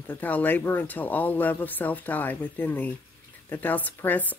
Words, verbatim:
that thou labor until all love of self die within thee, that thou suppress